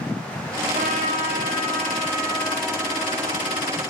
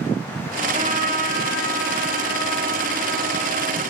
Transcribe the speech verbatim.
(no speech)